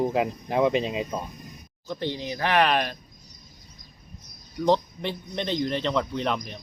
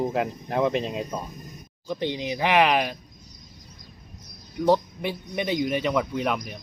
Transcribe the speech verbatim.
ดูกันนะว่าเป็นยังไงต่อปกตินี่ถ้ารถไม่ไม่ได้อยู่ในจังหวัดบุรีรัมย์เนี่ย